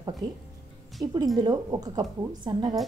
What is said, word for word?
పకి ఇప్పుడు ఇందులో ఒక కప్పు సన్నగా